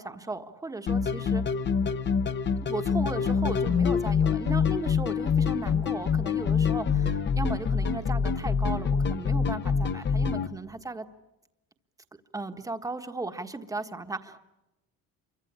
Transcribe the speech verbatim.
享受，或者说其实我错过了之后我就没有再有了，那那个时候我就会非常难过。可能有的时候要么就可能因为价格太高了，我可能没有办法再买它，要么可能它价格呃比较高之后我还是比较喜欢它，